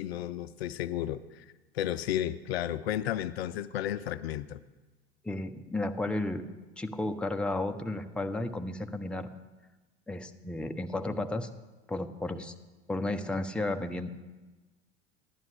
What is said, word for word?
No, no estoy seguro. Pero sí, claro. Cuéntame entonces cuál es el fragmento. eh, en la cual el chico carga a otro en la espalda y comienza a caminar este, en cuatro patas por, por, por una distancia mediana.